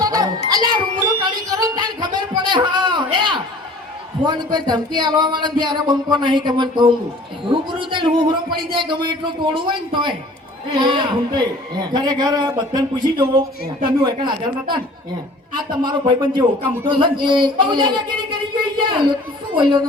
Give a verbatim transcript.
અલ્યા રૂમનું કડી કરો તાર ખબર પડે. હા એ ફોન પર ધમકી આલવા વાળા ત્યારે બંકો નહીં તમને કહું. રૂબરૂ તો રૂબરૂ પડી જાય ગમે એટલું ટોળું હોય ને તોય. ખરેખર બધાને પૂછી જવો તમે હોય કે હાજર નતા ને આ તમારો ભાઈબંધ જે ઓકા મૂતો છે ને બહુ જાગીરી કરી ગઈ છે. શું બોલ્યો?